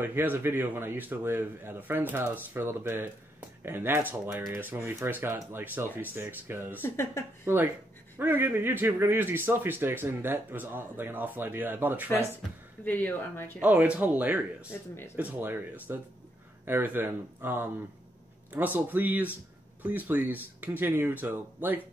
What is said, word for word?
Here's a video of when I used to live at a friend's house for a little bit, and that's hilarious when we first got like selfie yes. sticks, because we're like, we're gonna get into YouTube, we're gonna use these selfie sticks, and that was all, like an awful idea. I bought a tripod. Best video on my channel. Oh, it's hilarious. It's amazing. It's hilarious. That everything. Um, Russell, please, please, please continue to like,